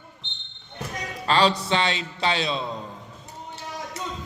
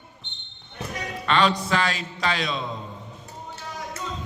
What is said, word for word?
Outside tayo.